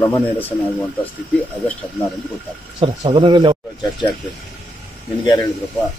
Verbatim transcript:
ಕ್ರಮ ನಿರಸನ ಆಗುವಂತ ಸ್ಥಿತಿ ಆಗಸ್ಟ್ ಹದಿನಾರರಂದು ಗೊತ್ತಾಗ್ತದೆ. ಸರ್ ಸದನದಲ್ಲಿ ಚರ್ಚೆ ಆಗ್ತದೆ. ನಿನ್ಗೆ ಯಾರು ಹೇಳಿದ್ರಪ್ಪ